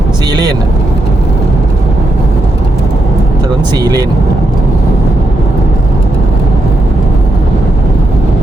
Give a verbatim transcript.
สี่เลนถนนสี่เลน